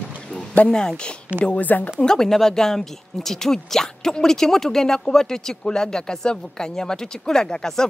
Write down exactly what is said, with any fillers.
Bannange ndowooza nga bwe nabagambye nti tujja buli kimu tugenda kuba tukikulaga kasavu kanyama tukikulaga kasavu